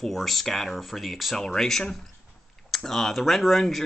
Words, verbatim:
for scatter for the acceleration. Uh, the rendering